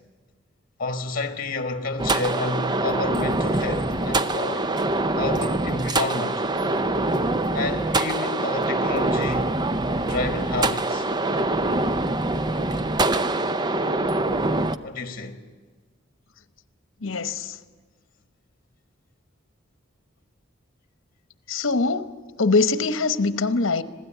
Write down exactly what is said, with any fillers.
Our society, our culture, and our mental health, our environment, and even our technology driven habits. What do you say? Yes. So, obesity has become like